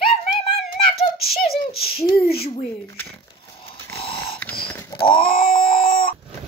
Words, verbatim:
Give me my nacho cheese and cheese whiz. Oh!